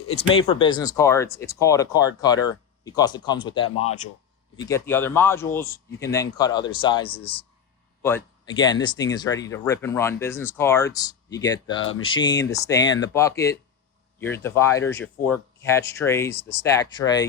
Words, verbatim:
It's made for business cards. It's called a card cutter because it comes with that module. If you get the other modules, you can then cut other sizes. But again, this thing is ready to rip and run business cards. You get the machine, the stand, the bucket, your dividers, your fork catch trays, the stack tray.